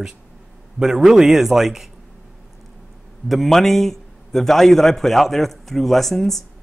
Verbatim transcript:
But it really is like the money, the value that I put out there through lessons